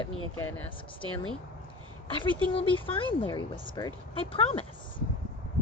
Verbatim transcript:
at me again, asked Stanley. Everything will be fine, Larry whispered. I promise.